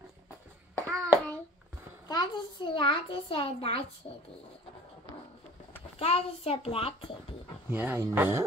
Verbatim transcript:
Hi. That is that is a nice city. That is a black city. Yeah, I know.